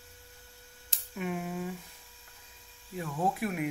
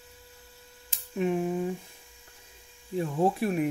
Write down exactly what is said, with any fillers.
ये हो क्यों नहीं